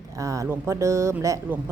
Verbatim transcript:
หลวงพ่อเดิมและหลวงพ่อ